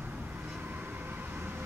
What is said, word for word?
(no speech)